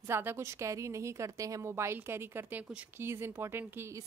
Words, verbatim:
ज़्यादा कुछ कैरी नहीं करते हैं, मोबाइल कैरी करते हैं, कुछ कीज़ इंपॉर्टेंट की